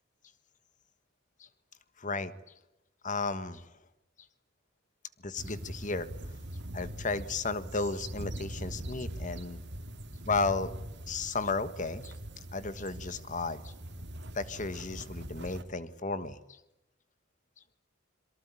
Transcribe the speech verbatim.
Right. Um, that's good to hear. I've tried some of those imitations meat, and while some are okay, others are just odd. Texture is usually the main thing for me.